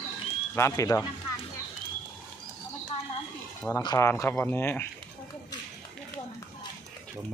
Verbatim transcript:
ร้านปิดเหรอวันอังคารครับวันนี้